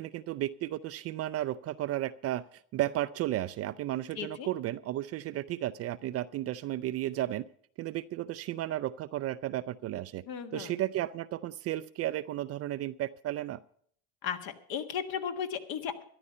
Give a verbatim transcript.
এখানে কিন্তু ব্যক্তিগত সীমানা রক্ষা করার একটা ব্যাপার চলে আসে। আপনি মানুষের জি, জন্য জি। করবেন, অবশ্যই সেটা ঠিক আছে। আপনি রাত তিন টার সময় বেরিয়ে যাবেন। কিন্তু ব্যক্তিগত সীমানা রক্ষা করার একটা ব্যাপার চলে আসে। হুম, তো হুম। সেটা কি আপনার তখন সেলফ কেয়ার এ কোন ধরনের ইমপ্যাক্ট ফেলে না? আচ্ছা, এই ক্ষেত্রে বলব যে এই যে